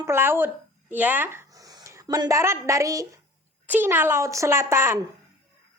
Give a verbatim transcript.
pelaut ya mendarat dari Cina Laut Selatan.